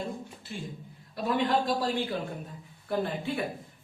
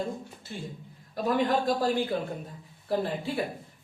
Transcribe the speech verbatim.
ठीक है, अब हमें हर का परिमीकरण करना करना है। ठीक है,